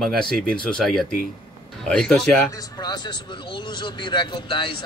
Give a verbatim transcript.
mga civil society. Uh, ito siya. This process will also be recognized